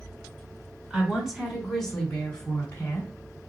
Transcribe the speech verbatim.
I once had a grizzly bear for a pet.